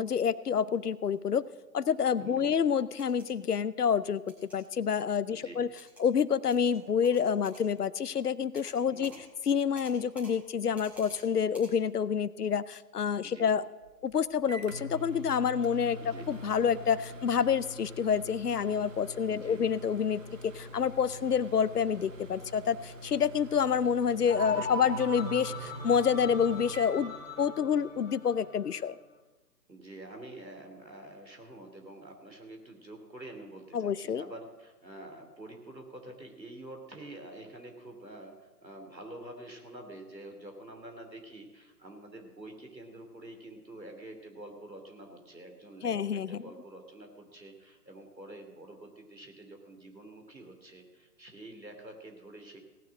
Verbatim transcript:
যে একটি অপরটির পরিপূরক। অর্থাৎ আ বইয়ের মধ্যে আমি যে জ্ঞানটা অর্জন করতে পারছি বা আ যে সকল অভিজ্ঞতা আমি বইয়ের আ মাধ্যমে পাচ্ছি সেটা কিন্তু সহজেই সিনেমায় আমি যখন দেখছি যে আমার পছন্দের অভিনেতা অভিনেত্রীরা আ সেটা উপস্থাপনা করছেন তখন কিন্তু আমার মনের একটা খুব ভালো একটা ভাবের সৃষ্টি হয় যে হ্যাঁ, আমি আমার পছন্দের অভিনেতা অভিনেত্রীকে আমার পছন্দের গল্পে আমি দেখতে পারছি। অর্থাৎ সেটা কিন্তু আমার মনে হয় যে আ সবার জন্যই বেশ মজাদার এবং বেশ আ উদ কৌতূহল উদ্দীপক একটা বিষয়। জি, আমি অ্যাম আ সহমত এবং আপনার সঙ্গে একটু যোগ করে আমি বলতে চাচ্ছি। অবশ্যই। আবার আ পরিপূরক কথাটি এই অর্থেই আ এখানে খুব আ আ ভালোভাবে শোনাবে যে যখন আমরা না দেখি আমাদের বইকে কেন্দ্র করেই কিন্তু একে একটা গল্প রচনা হচ্ছে। একজন হ্যাঁ, লেখক হ্যাঁ, একটা হ্যাঁ। গল্প রচনা করছে এবং পরে পরবর্তীতে সেটা যখন জীবনমুখী হচ্ছে, সেই লেখাকে ধরে সে